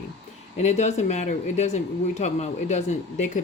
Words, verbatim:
And it doesn't matter. It doesn't, we're talking about, it doesn't, they could